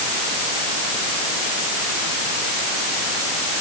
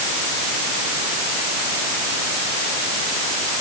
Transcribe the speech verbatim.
(no speech)